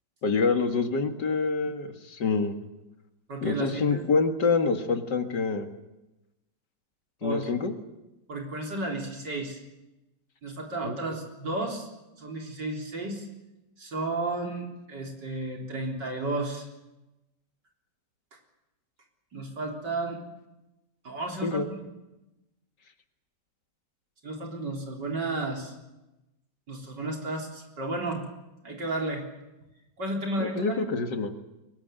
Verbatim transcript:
Para llegar a los doscientos veinte, sí. Porque Los las doscientos siguientes, cincuenta nos faltan que unas ok, cinco. porque con esta es la dieciséis. Nos faltan Ok. otras dos, son dieciséis, dieciséis, son este, treinta y dos. Nos faltan, no, si nos Sí, no. faltan, si nos faltan nuestras buenas, nuestras buenas tasks, pero bueno, hay que darle. ¿Cuál es el tema de Sí, yo creo ahorita? que sí se arma.